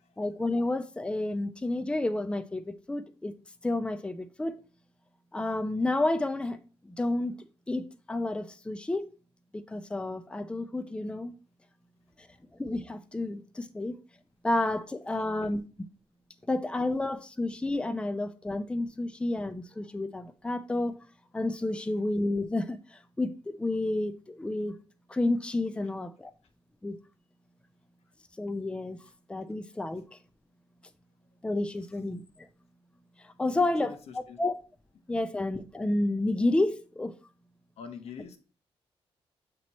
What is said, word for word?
Like when I was a teenager, it was my favorite food. It's still my favorite food. Um, now I don't ha- don't eat a lot of sushi because of adulthood. You know, we have to to save. But um, but I love sushi and I love plantain sushi and sushi with avocado and sushi with with with with cream cheese and all of that. With- So yes, that is like delicious for me. Also, I love Sushi. poke. Yes, and and nigiris. Oof, Onigiris.